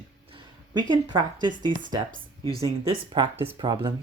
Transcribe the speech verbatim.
We can practice these steps using this practice problem